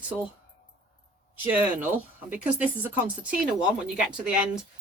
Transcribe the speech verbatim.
little journal, and because this is a concertina one, when you get to the end